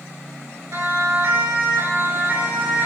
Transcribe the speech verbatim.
(no speech)